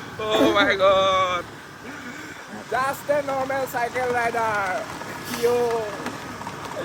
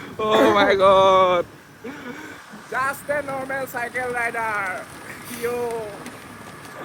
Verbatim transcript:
Oh my god. Just a normal cycle rider. Yo.